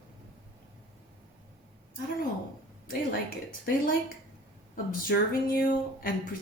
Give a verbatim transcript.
I don't know, they like it. They like observing you and